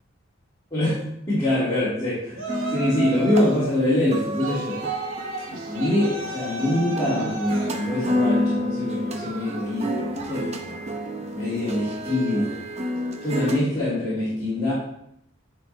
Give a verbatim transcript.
Claro, claro, sí. Sí, sí, lo mismo pasa en el Elfo, qué sé yo. Y, o sea, nunca me, me voy a formar el chabón, siempre me pareció medio medio, medio mezquino. Una mezcla entre mezquindad